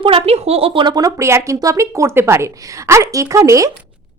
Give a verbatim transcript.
পর আপনি হো ও পোনো পোনো প্রেয়ার কিন্তু আপনি করতে পারেন। আর এখানে